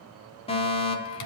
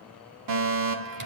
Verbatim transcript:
(no speech)